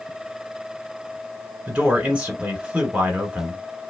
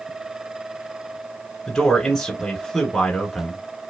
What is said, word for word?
The door instantly flew wide open.